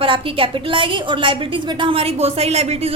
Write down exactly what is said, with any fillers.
पर आपकी कैपिटल आएगी और लाइबिलिटीज बेटा हमारी बहुत सारी लाइबिलिटीज